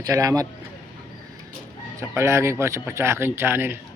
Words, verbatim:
Salamat sa palagi po sa, sa aking channel.